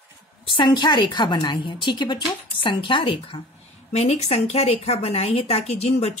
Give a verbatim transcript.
संख्या रेखा बनाई है। ठीक है बच्चों, संख्या रेखा, मैंने एक संख्या रेखा बनाई है ताकि जिन बच्चों